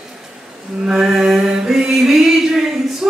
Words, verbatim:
My baby drinks